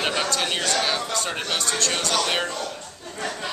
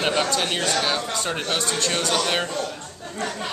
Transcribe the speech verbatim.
About ten years ago, started hosting shows up there.